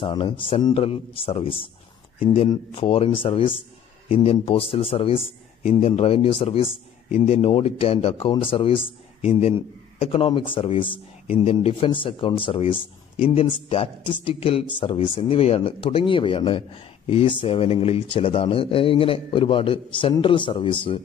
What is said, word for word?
ഇതാണ് central service. Indian foreign service, Indian postal service, Indian revenue service, Indian audit and account service, Indian economic service, Indian defence account service, Indian statistical service എന്നിവയാണ് തുടങ്ങിയവയാണ് ഈ സേവനങ്ങളിൽ ചിലതാണ്. ഇങ്ങനെ ഒരുപാട് central service